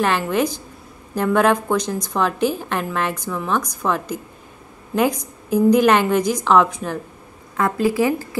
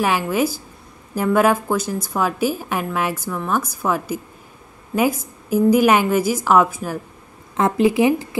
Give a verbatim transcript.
language, number of questions forty and maximum marks forty. Next, Hindi language is optional. Applicant